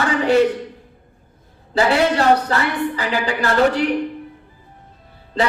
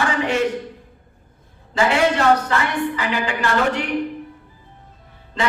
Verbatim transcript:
modern age, the age of science and technology,